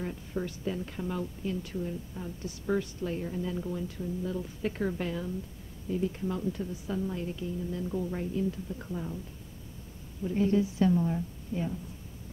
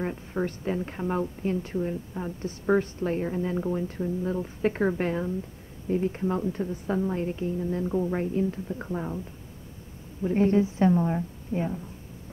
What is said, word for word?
at first, then come out into a uh, dispersed layer, and then go into a little thicker band, maybe come out into the sunlight again, and then go right into the cloud. Would it, it be is similar, yeah.